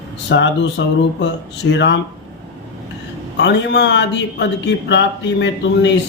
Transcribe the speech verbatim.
साधु स्वरूप श्री राम, अणिमा आदि पद की प्राप्ति में तुमने